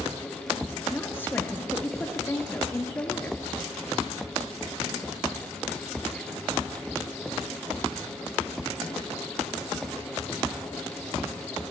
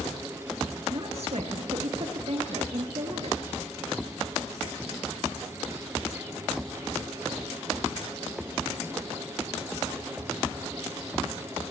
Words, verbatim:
Not sweat, but you put the baker in the water.